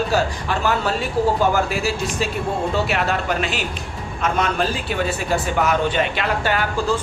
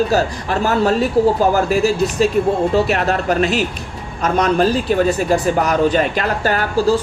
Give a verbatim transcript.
कर अरमान मलिक को वो पावर दे दे जिससे कि वो वोटों के आधार पर नहीं, अरमान मलिक की वजह से घर से बाहर हो जाए। क्या लगता है आपको दोस्त?